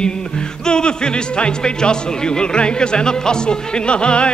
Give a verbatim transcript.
Though the Philistines may jostle, you will rank as an apostle in the high